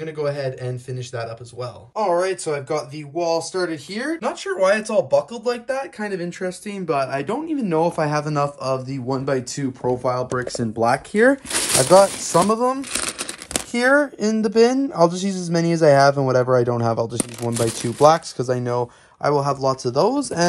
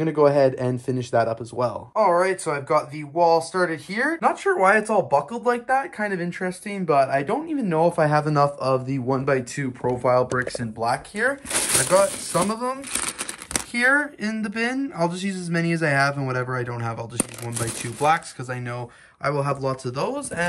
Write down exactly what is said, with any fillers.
I'm gonna go ahead and finish that up as well. All right, so I've got the wall started here. Not sure why it's all buckled like that, kind of interesting, but I don't even know if I have enough of the one by two profile bricks in black here. I've got some of them here in the bin. I'll just use as many as I have, and whatever I don't have, I'll just use one by two blacks because I know I will have lots of those. And